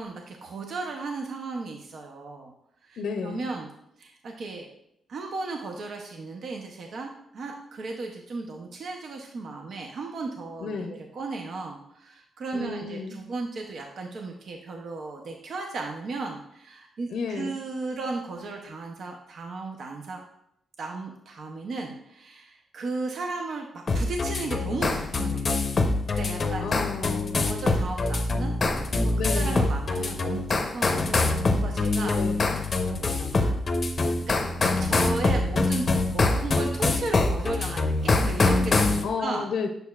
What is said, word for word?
이렇게 거절을 하는 상황이 있어요. 네. 그러면 이렇게 한 번은 거절할 수 있는데 이제 제가 아, 그래도 이제 좀 너무 친해지고 싶은 마음에 한 번 더 네. 얘기를 꺼내요. 그러면 음. 이제 두 번째도 약간 좀 이렇게 별로 내켜하지 않으면 예. 그런 거절을 당한 사, 당하고 난 사, 남, 다음에는 그 사람을 막 부딪히는 게 너무 그때 약간 거절 당하고 나서는 그 사람을 만나면 뭔가 제가 저의 모든 걸 통째로 거절당하는 게 이렇게 되니까